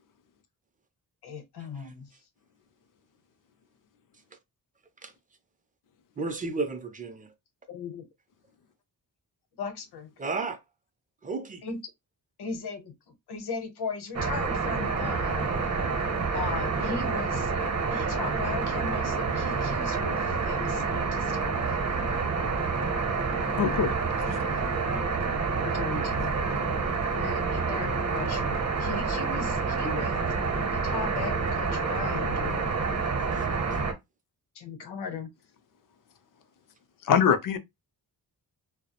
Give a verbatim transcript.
Um, Where does he live in Virginia? Blacksburg. Ah, Hokie. He, he's eighty, he's eighty-four. He's retired from. Uh, he was. He taught biochemistry. He, he was a really famous scientist. Oh, cool. And he, he learned much. He he was he was he taught agriculture under Jimmy Carter. Under a P.